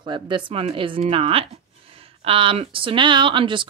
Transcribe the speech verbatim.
clip. This one is not. Um, so now I'm just